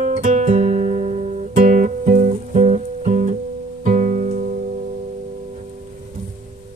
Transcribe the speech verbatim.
(no speech)